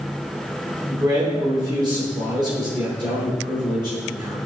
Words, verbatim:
Grant or refuse supplies was the undoubted privilege of the